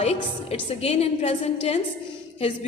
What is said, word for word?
It's again in present tense. His